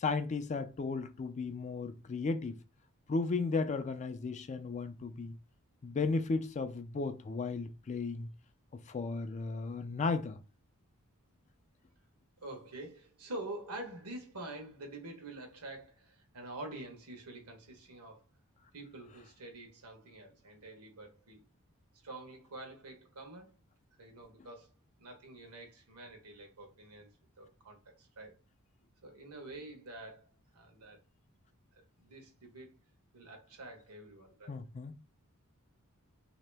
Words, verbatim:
Scientists are told to be more creative, proving that organization want to be benefits of both while playing for uh, neither. Okay, so at this point, the debate will attract an audience usually consisting of people who studied something else entirely but feel strongly qualified to comment. uh, You know, because nothing unites humanity like opinions without context, right? So, in a way that uh, that, that this debate will attract everyone, right? Mhm.